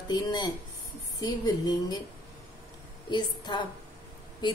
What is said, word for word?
तीन शिवलिंग स्थापित